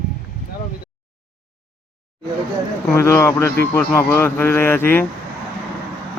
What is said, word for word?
મિત્રો આપણે ટી પોસ્ટમાં પ્રવેશ કરી રહ્યા છીએ